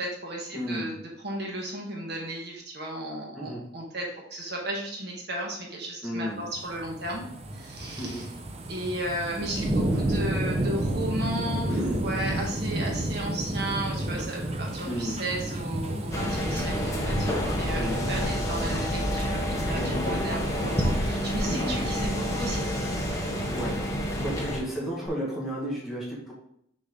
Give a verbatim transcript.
fait, pour essayer de Mmh. de prendre les leçons que me donnent les livres, tu vois, en Mmh en mh. en tête pour que ce soit pas juste une expérience, mais quelque chose qui m'apporte Mmh. sur le long terme. Mmh mh. Et heu, mais je lis beaucoup de de romans, ouais, assez assez anciens, tu vois? Ça peut partir du Mmh. seize au au vingtième siècle, en fait, et heu, pour Mmh. faire des dans la lecture, littérature moderne. Tu me disais que tu lisais beaucoup aussi? Ouais. Bah, depuis que j'ai seize ans, je crois, la première année, j'ai dû acheter